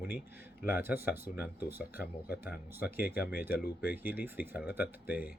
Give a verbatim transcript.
มุนิราชัสสะสุนันตุสักขโมกตังสเคกาเมจารูเปคิริสิกขรัตตเต